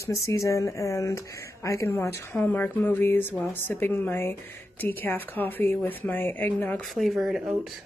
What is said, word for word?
Christmas season, and I can watch Hallmark movies while sipping my decaf coffee with my eggnog flavored oat